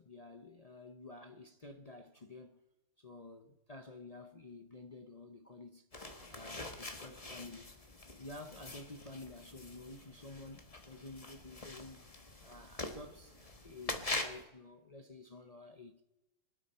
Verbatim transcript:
they are uh, you are a stepdad to them. So that's why we have a blended, or they call it uh, a step family. We have adoptive family as well. You know, if you someone doesn't maybe doesn't uh, adopt a child, you know, let's say someone our age,